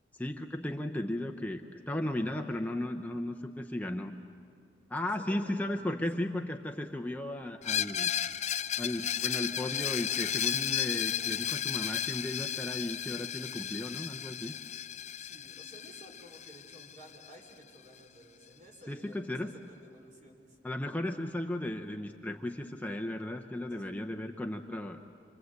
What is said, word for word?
Sí, creo que tengo entendido que estaba nominada, pero no, no, no, no supe si ganó. Ah, sí, sí, ¿sabes por qué? Sí, porque hasta se subió a- al, al, bueno, al podio y que según le, le dijo a su mamá que un día iba a estar ahí, que ahora sí lo cumplió, ¿no? Algo así. Sí, o sea, en eso como que le echó ganas, ahí sí le echó ganas de veces. En eso ¿Sí, sí, yo consideras? hice las devoluciones. A lo mejor es, es algo de, de mis prejuicios hacia él, ¿verdad? Que lo debería de ver con otro,